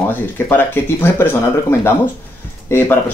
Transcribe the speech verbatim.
Vamos a decir que para qué tipo de personas recomendamos. Eh, para